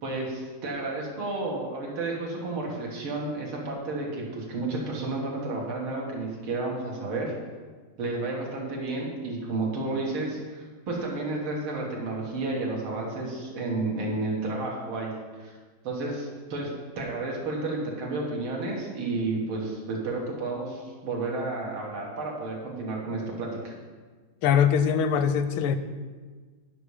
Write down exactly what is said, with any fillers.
Pues te agradezco, ahorita dejo eso como reflexión, esa parte de que pues que muchas personas van a trabajar en algo que ni siquiera vamos a saber, les va a ir bastante bien y como tú lo dices, pues también es gracias a la tecnología y a los avances en, en el trabajo, vaya. Entonces, pues te agradezco ahorita el intercambio de opiniones y pues espero que podamos volver a hablar para poder continuar con esta plática. Claro que sí, me parece excelente.